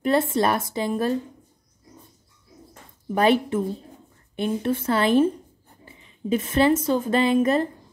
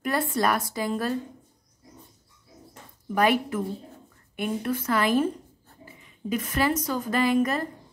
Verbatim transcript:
plus last angle by two into sine difference of the angle